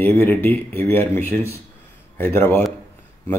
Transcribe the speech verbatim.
ఏవి Reddy AVR machines Hyderabad